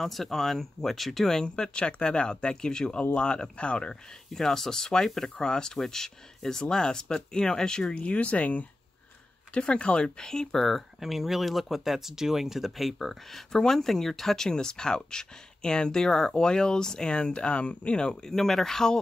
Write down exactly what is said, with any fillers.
bounce it on what you're doing, but check that out. That gives you a lot of powder. You can also swipe it across, which is less, but you know, as you're using different colored paper, I mean, really look what that's doing to the paper. For one thing, you're touching this pouch, and there are oils, and um, you know, no matter how